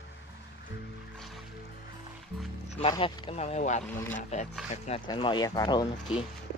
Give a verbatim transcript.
Z marchewkę mamy ładną nawet, jak na te moje warunki.